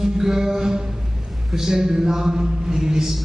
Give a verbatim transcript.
que, que celle de l'âme et de l'esprit.